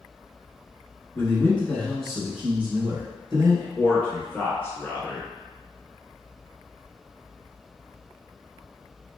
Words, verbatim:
When they went to the house of the king's miller, the man, or too fast, rather.